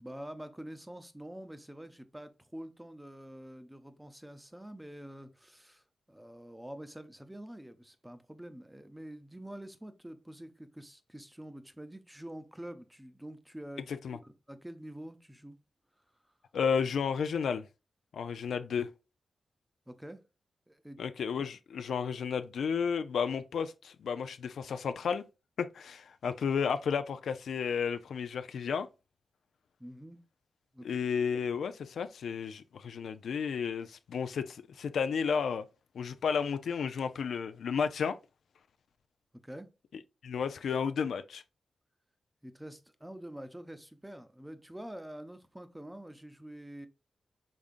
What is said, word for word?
Bah, à ma connaissance, non, mais c'est vrai que j'ai pas trop le temps de, de repenser à ça, mais, euh, euh, oh, mais ça, ça viendra, y a- c'est pas un problème. Eh, Mais dis-moi, laisse-moi te poser quelques questions. Bah, tu m'as dit que tu joues en club, tu, donc tu as, tu joues Exactement. à quel niveau tu joues? Euh, je joue en régional. En régional deux. Ok? Et- Ok, ouais, je je joue en régional deux. Bah, mon poste, bah, moi, je suis défenseur central. Un peu, un peu là pour casser euh, le premier joueur qui vient. Mhm. Ok. Et ouais, c'est ça, c'est je- régional deux. Et, euh, c'est- bon, cette, cette année-là, euh, on joue pas la montée, on joue un peu le, le maintien. Ok. Et il nous reste qu'un ou deux matchs. Il te reste un ou deux matchs. Ok, super. Bah, tu vois, un autre point commun, moi j'ai joué.